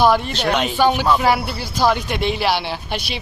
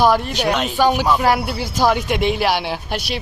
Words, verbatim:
Tarihi de insanlık frendi bir tarih de değil yani. Her şey